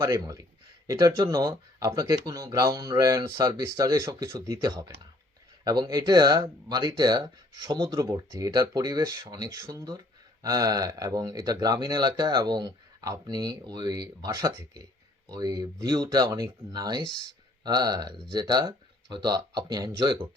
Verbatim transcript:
পারে মালিক। এটার জন্য আপনাকে কোনো গ্রাউন্ড রেন্ট, সার্ভিস চার্জ এসব কিছু দিতে হবে না। এবং এটা বাড়িটা সমুদ্রবর্তী, এটার পরিবেশ অনেক সুন্দর এবং এটা গ্রামীণ এলাকা এবং আপনি ওই বাসা থেকে ওই ভিউটা অনেক নাইস, যেটা হয়তো আপনি এনজয় করতে